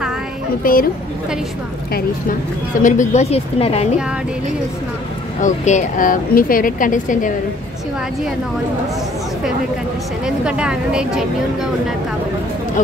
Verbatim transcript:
Hi, మీ పేరు? Karishma. Karishma. So మీరు big boss చేస్తున్నారా అండి? డైలీ చేస్తున్నా. ఓకే, మీ ఫేవరెట్ కంటెస్టెంట్ ఎవరు? శివాజీ అన్న ఆల్మోస్ట్ ఫేవరెట్ కంటెస్టెంట్, ఎందుకంటే ఆయన జెన్యూన్గా ఉన్నారు కాబట్టి.